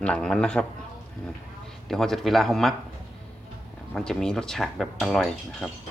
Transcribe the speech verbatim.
หนังมันนะครับเดี๋ยวเราจะเวลาเรามักมันจะมีรสชาติแบบอร่อยนะครับ